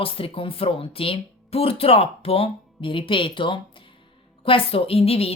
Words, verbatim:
vostri confronti, purtroppo, vi ripeto, questo individuo